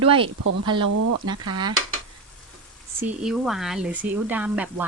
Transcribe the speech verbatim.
ด้วยผงพะโล้นะคะซีอิ๊วหวานหรือซีอิ๊วดำแบบหวาน